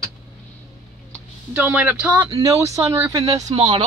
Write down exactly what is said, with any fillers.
Dome light up top, no sunroof in this model.